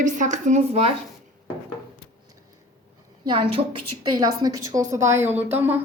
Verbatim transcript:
Bir saksımız var. Yani çok küçük değil. Aslında küçük olsa daha iyi olurdu ama